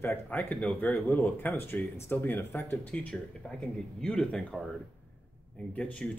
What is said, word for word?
In fact, I could know very little of chemistry and still be an effective teacher if I can get you to think hard and get you